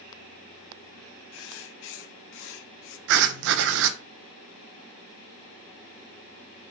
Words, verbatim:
(no speech)